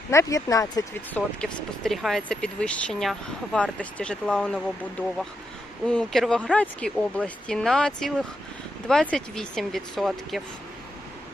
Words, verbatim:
На п'ятнадцять відсотків спостерігається підвищення вартості житла у новобудовах. У Кіровоградській області на цілих двадцять вісім відсотків.